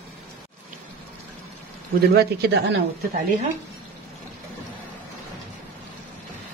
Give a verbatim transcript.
ودلوقتي كده انا وطيت عليها